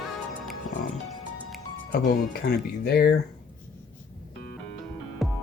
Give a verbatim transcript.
Um, elbow would kind of be there.